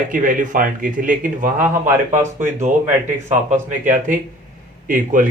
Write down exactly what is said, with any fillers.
की value find की थी, लेकिन वहां हमारे पास कोई दो मैट्रिक्स आपस में क्या थी, इक्वल